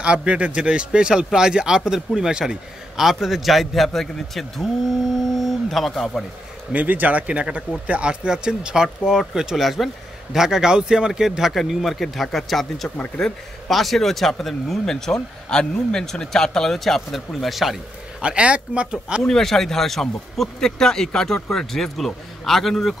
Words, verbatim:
Updated যেটা special প্রাইজে আপনাদের পূর্ণিমা শাড়ি আপনাদের জাহিদ ভাই আপনাদেরকে দিচ্ছে ধুম ধামাকা অফারে। মেবি যারা কেনাকাটা করতে আসতে যাচ্ছেন ঝটপট করে চলে আসবেন। Dhaka Gausia market, Dhaka new market, Dhaka Chandni Chowk মার্কেটের পাশে রয়েছে আপনাদের নূর মেনশন, আর নূর মেনশনের চারতলা রয়েছে আপনাদের পূর্ণিমা শাড়ি। আর একমাত্র পূর্ণিমা শাড়ি ধারা সম্ভব। প্রত্যেকটা এই কাট আউট করা ড্রেসগুলো আগানুরের